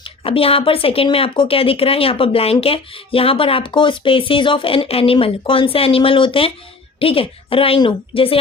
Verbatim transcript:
अब यहाँ पर सेकंड में आपको क्या दिख रहा है, यहाँ पर ब्लैंक है, यहाँ पर आपको स्पेसीज ऑफ एन एनिमल, कौन से एनिमल होते हैं, ठीक है, राइनो, जैसे